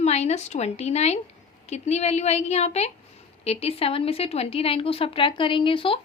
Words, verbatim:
minus twenty nine, कितनी value आएगी यहाँ पे, एट्टी सेवन में से ट्वेंटी नाइन को सब्ट्रैक्ट करेंगे सो